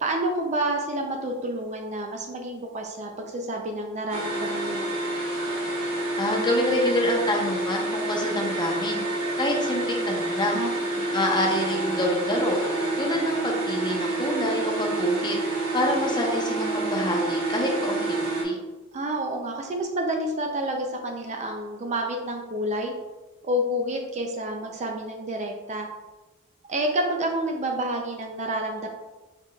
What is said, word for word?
Paano mo ba sila matutulungan na mas maging bukas sa pagsasabi ng nararamdaman nila? Ah, gawing regular ang tanungan tungkol sa damdamin, kahit simpleng tanong lang. Maaari rin gawing laro, tulad ng pagpili ng kulay o pagguhit para masanay silang magbahagi kahit kaunti-unti. Ah, oo nga, kasi mas madalis na talaga sa kanila ang gumamit ng kulay o guhit kaysa magsabi ng direkta. Eh, kapag akong nagbabahagi ng nararamdaman